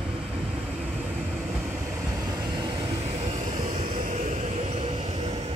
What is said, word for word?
(no speech)